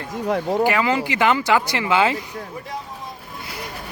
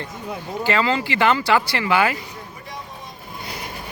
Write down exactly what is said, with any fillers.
কেমন কি দাম চাচ্ছেন ভাই?